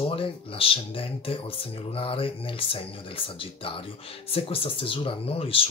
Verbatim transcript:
Sole, l'ascendente o il segno lunare nel segno del Sagittario. Se questa stesura non risuona